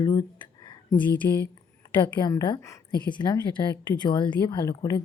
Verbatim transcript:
হলুদ জিরেটাকে আমরা রেখেছিলাম সেটা একটু জল দিয়ে ভালো করে